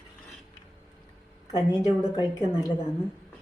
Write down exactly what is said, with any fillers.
കഞ്ഞീൻ്റെ കൂടെ കഴിക്കാൻ നല്ലതാണ്.